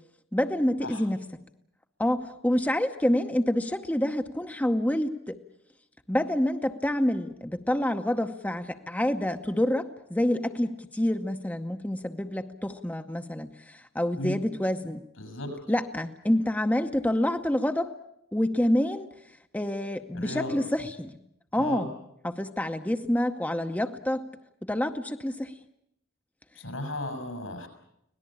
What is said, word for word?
بدل ما تأذي نفسك. آه، ومش عارف كمان أنت بالشكل ده هتكون حوّلت بدل ما أنت بتعمل بتطلّع الغضب في عغ عادة تضرك، زي الأكل الكتير مثلًا ممكن يسبب لك تُخمة مثلًا أو إمم، زيادة وزن، بالضبط. لأ، أنت عملت طلّعت الغضب وكمان آآ بشكل الرياضة، صحّي. آه. آه، حافظت على جسمك وعلى لياقتك وطلّعته بشكل صحّي. بصراحة